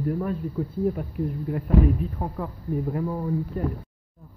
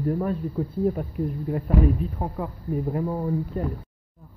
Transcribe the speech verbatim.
Demain je vais continuer parce que je voudrais faire les vitres encore, mais vraiment nickel.